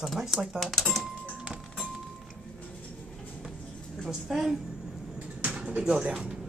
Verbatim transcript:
done nice like that. There goes the fan. Let me go down.